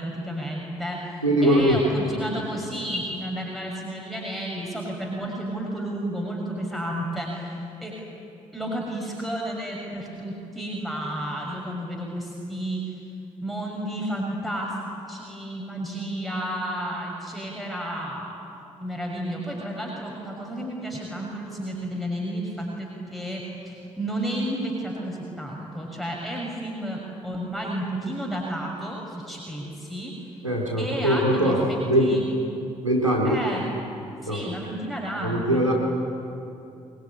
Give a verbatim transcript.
praticamente, e ho continuato così fino ad arrivare al Signore degli Anelli. So che per molti è molto lungo, molto pesante, e lo capisco, non è per tutti, ma io quando vedo questi mondi fantastici, magia, eccetera, mi meraviglio. Poi tra l'altro una cosa che mi piace tanto del Signore degli Anelli è il fatto che non è invecchiato così tanto, cioè è un film ormai un pochino datato, se ci pensi, eh, certo, e ha degli effetti... venti anni. Eh, sì, una ventina d'anni.